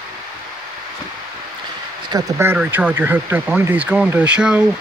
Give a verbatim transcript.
It's got the battery charger hooked up on it. He's going to a show.